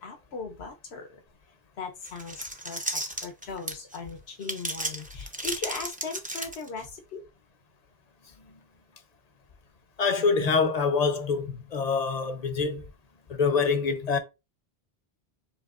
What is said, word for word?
apple butter. That sounds perfect for toast on a chilly morning. Did you ask them for the recipe? I should have. I was too uh, busy devouring it. I